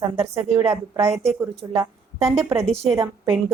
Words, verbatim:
സന്ദർശകയുടെ അഭിപ്രായത്തെക്കുറിച്ചുള്ള തൻ്റെ പ്രതിഷേധം പെൺകുട്ടി